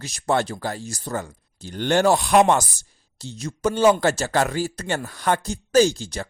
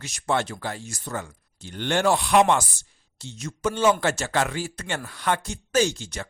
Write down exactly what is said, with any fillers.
gishpajong ka Israel ki leno Hamas ki yupenlong ka jakari tengen hakitei ki jak